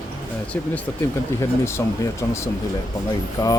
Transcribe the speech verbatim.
ชิปนี้สติมกันที่เห็นมีสมเด็จจังสมที่แหละของไอ้กา